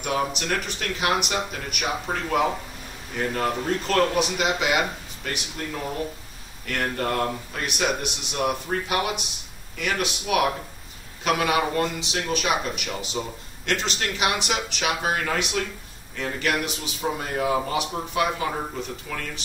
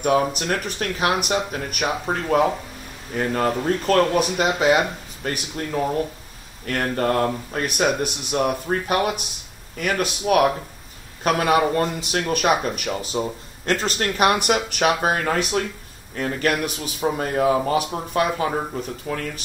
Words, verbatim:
Um, it's an interesting concept, and it shot pretty well. And uh, the recoil wasn't that bad. It's basically normal. And um, like I said, this is uh, three pellets and a slug coming out of one single shotgun shell. So interesting concept, shot very nicely. And again, this was from a uh, Mossberg five hundred with a twenty inch